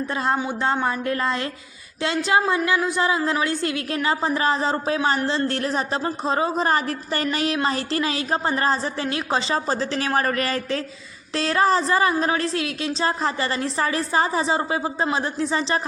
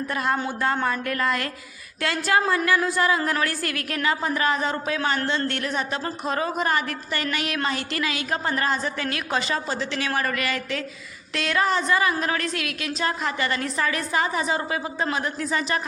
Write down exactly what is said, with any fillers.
नंतर हा मुद्दा मांडलेला आहे। त्यांच्या म्हणण्यानुसार अंगणवाडी सेविकांना पंधरा हजार रुपये मानधन दिलं जातं, पण खरोखर आदित्यताईंना हे माहिती नाही का पंधरा हजार त्यांनी कशा पद्धतीने वाढवले आहे ते। तेरा हजार अंगणवाडी सेविकांच्या खात्यात आणि साडेसात हजार रुपये फक्त मदतनीसांच्या